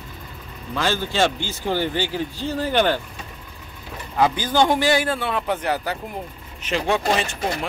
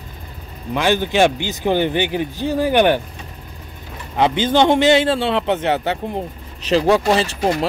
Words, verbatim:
Mais do que a bis que eu levei aquele dia, né, galera? A bis não arrumei ainda não, rapaziada. Tá como chegou a corrente comando.